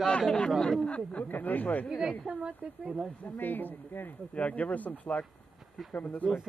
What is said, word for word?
This way. You guys come up this way? Amazing. Yeah, give her some slack. Keep coming this way.